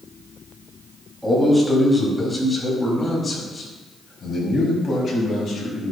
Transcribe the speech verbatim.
All those studies of Bessie's head were nonsense, and they nearly brought your master